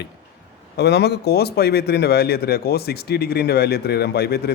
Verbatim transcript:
അപ്പോൾ നമുക്ക് cos pi by ത്രീൻ്റെ value എത്രയാണ്? കോസ് സിക്സ്റ്റി ഡിഗ്രീൻ്റെ വാല്യൂ എത്രയാണ്? Pi by three